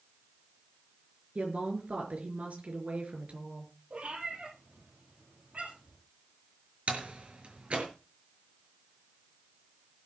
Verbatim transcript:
He had long thought that he must get away from it all.